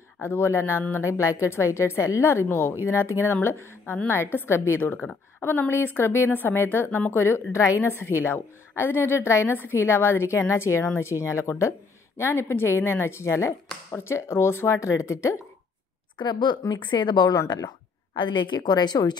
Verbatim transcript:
അതുപോലെ തന്നെ എന്നുണ്ടെങ്കിൽ ബ്ലാക്ക് ഹെഡ്സ് വൈറ്റ് ഹെഡ്സ് എല്ലാം റിമൂവ് ആവും. ഇതിനകത്ത് ഇങ്ങനെ നമ്മൾ നന്നായിട്ട് സ്ക്രബ് ചെയ്ത് കൊടുക്കണം. അപ്പോൾ നമ്മൾ ഈ സ്ക്രബ് ചെയ്യുന്ന സമയത്ത് നമുക്കൊരു ഡ്രൈനെസ് ഫീൽ ആവും. അതിനൊരു ഡ്രൈനെസ് ഫീൽ ആവാതിരിക്കാൻ എന്നാ ചെയ്യണമെന്ന് വെച്ച് കഴിഞ്ഞാൽ കൊണ്ട് ഞാനിപ്പം ചെയ്യുന്നതെന്ന് വെച്ച് കഴിഞ്ഞാൽ കുറച്ച് റോസ് വാട്ടർ എടുത്തിട്ട് സ്ക്രബ് മിക്സ് ചെയ്ത ബൗളുണ്ടല്ലോ അതിലേക്ക് കുറേശ്ശെ ഒഴിച്ചു